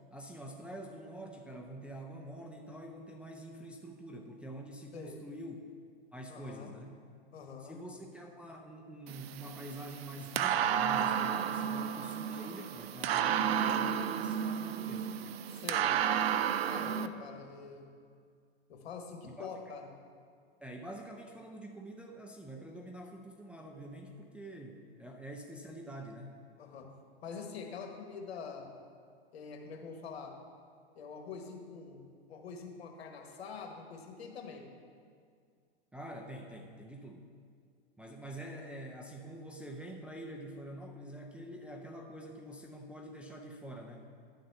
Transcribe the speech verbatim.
Assim, ó, as praias do norte, cara, vão ter água morna e tal, e vão ter mais infraestrutura, porque é onde se construiu as uhum. coisas, né? Uhum. Se você quer uma, um, uma paisagem mais... Eu falo assim que top, cara. É, e basicamente falando de comida, assim, vai predominar frutos do mar, obviamente, porque é, é a especialidade, né? Uhum. Mas assim, aquela comida, é, como é que eu vou falar? É o arrozinho com, um arrozinho com a carne assada, uma coisa assim, tem também. Cara, tem, tem, tem de tudo. Mas, mas é, é assim, como você vem para a ilha de Florianópolis, é, aquele, é aquela coisa que você não pode deixar de fora, né?